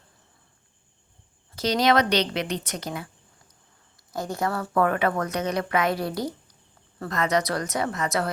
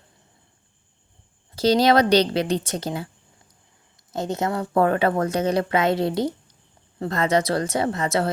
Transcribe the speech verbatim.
খেয়ে নিয়ে আবার দেখবে দিচ্ছে কিনা। এইদিকে আমার পরোটা বলতে গেলে প্রায় রেডি, ভাজা চলছে, ভাজা হয়ে